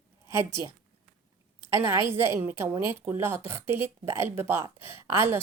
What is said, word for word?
هادية. انا عايزة المكونات كلها تختلط بقلب بعض على